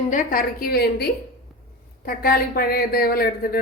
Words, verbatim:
ഇതിൻ്റെ കറിക്ക് വേണ്ടി തക്കാളി പഴയ ഇതേപോലെ എടുത്തിട്ട്